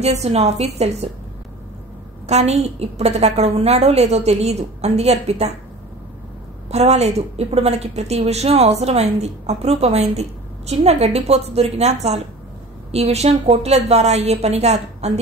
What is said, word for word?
చేస్తున్న ఆఫీస్ తెలుసు, కానీ ఇప్పుడు అతడు అక్కడ ఉన్నాడో లేదో తెలియదు అంది అర్పిత. పర్వాలేదు, ఇప్పుడు మనకి ప్రతి విషయం అవసరమైంది, అపురూపమైంది. చిన్న గడ్డిపోత దొరికినా చాలు. ఈ విషయం కోర్టుల ద్వారా అయ్యే పని కాదు అంది